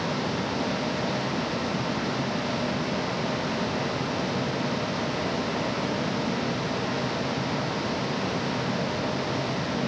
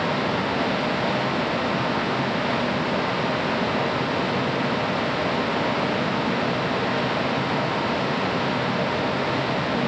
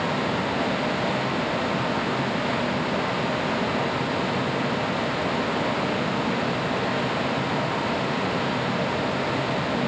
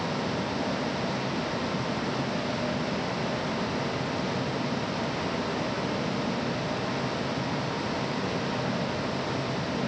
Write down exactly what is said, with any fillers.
(no speech)